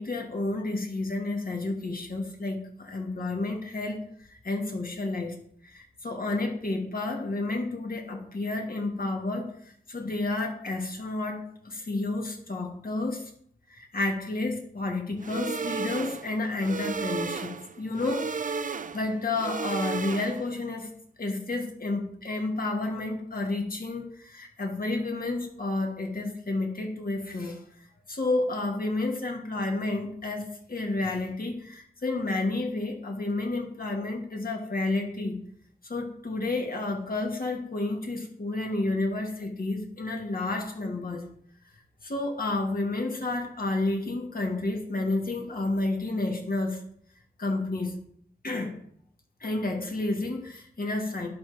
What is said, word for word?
their own decision as educations like employment, health, and social life. So on a paper, women today appear empowered. So they are astronauts, C E Os, doctors, athletes, political leaders, and entrepreneurs. You know, but the uh, real question is: Is this em- empowerment uh, reaching every women's, or it is limited to a few? So, uh, women's employment as a reality. So, in many way, a women employment is a reality. So, today, uh, girls are going to school and universities in a large numbers. So, uh, women are uh, leading countries managing uh, multinationals companies and excelling in a science.